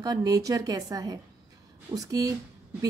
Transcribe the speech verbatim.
का नेचर कैसा है, उसकी